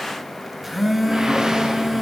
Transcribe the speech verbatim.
(no speech)